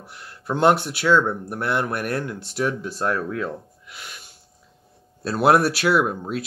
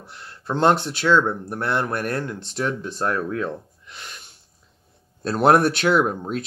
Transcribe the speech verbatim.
From amongst the cherubim the man went in and stood beside a wheel. And one of the cherubim reached